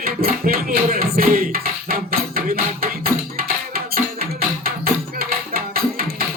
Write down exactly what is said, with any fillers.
(no speech)